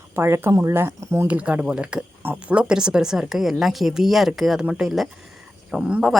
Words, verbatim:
பழக்கமுள்ள மூங்கில் காடு போல் இருக்குது. அவ்வளோ பெருசு பெருசாக இருக்குது. எல்லாம் ஹெவியாக இருக்குது. அது மட்டும் இல்லை, ரொம்ப